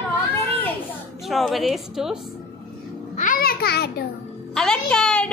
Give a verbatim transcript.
Strawberries. Strawberries to avocado. Avocado.